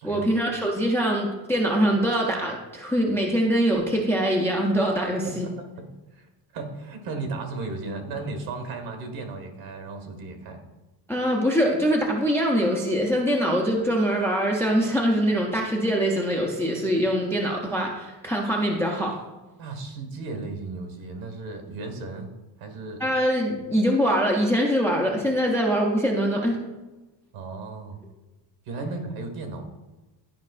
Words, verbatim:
我平常手机上、电脑上都要打，会每天跟有 K P I 一样都要打游戏。那你打什么游戏呢？那你双开吗？就电脑也开，然后手机也开？啊，不是，就是打不一样的游戏。像电脑我就专门玩像像是那种大世界类型的游戏，所以用电脑的话看画面比较好。大世界类型游戏，那是原神还是？啊，已经不玩了，以前是玩了，现在在玩无限端端。哦，原来那个还有电脑。